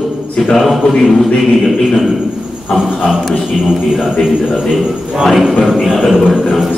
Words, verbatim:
सितारों को भी रूह देंगे, यकीनन हम खाक नशीनों के इरादे भी जरा दें। हमारी पर बढ़कर